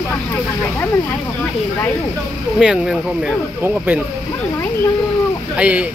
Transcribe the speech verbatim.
ถ้ามันไหลออกมาเองได้ลูกแม่นแม่นพ่อแม่ผมก็เป็นไอ้